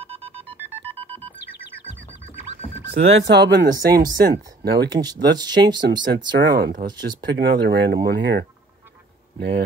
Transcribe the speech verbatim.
So that's all been the same synth. Now we can, let's change some synths around. Let's just pick another random one here. Nah.